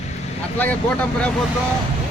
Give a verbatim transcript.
అట్లాగే కూటమి ప్రభుత్వం